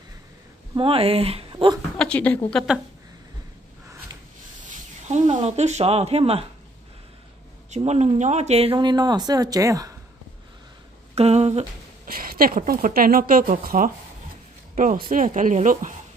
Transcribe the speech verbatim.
mọi ủa ở chị đây của cắt ta không nào là tới sọ thế mà chỉ muốn nâng nhỏ chè trong này nó sơ chè cơ tay khổ trong khổ tay nó cơ của khó rồi sơ cả liền luôn